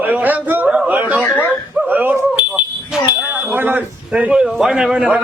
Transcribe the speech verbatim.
ভয় নাই ভয় নাই